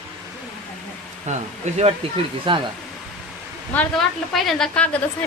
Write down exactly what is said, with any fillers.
हा कशी वाटते खिडकी सांगा. मला तर वाटलं पहिल्यांदा कागदच